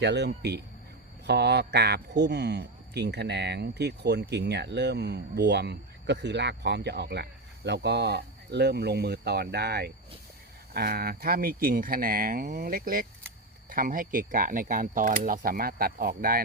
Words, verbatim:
จะเริ่มปีพอกาบพุ่มกิ่งแขนงที่โคนกิ่งเนี่ยเริ่มบวมก็คือรากพร้อมจะออกละเราก็เริ่มลงมือตอนได้อ่าถ้ามีกิ่งแขนงเล็กๆทำให้เกะกะในการตอนเราสามารถตัดออกได้